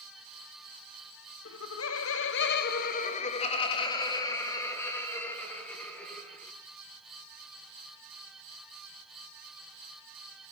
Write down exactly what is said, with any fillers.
(no speech)